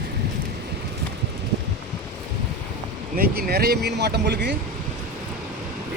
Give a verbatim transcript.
இன்னைக்கு நிறைய மீன் மாட்டம் பொழுது